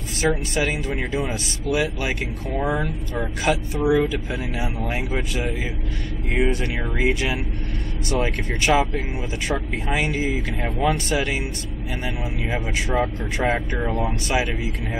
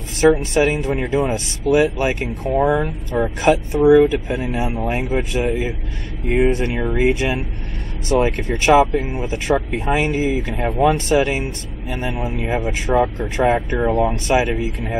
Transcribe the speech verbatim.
certain settings when you're doing a split, like in corn, or a cut through, depending on the language that you use in your region. So like if you're chopping with a truck behind you, you can have one settings, and then when you have a truck or tractor alongside of you, you can have